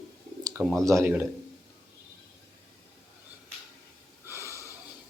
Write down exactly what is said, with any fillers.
कमाल झाली कडे.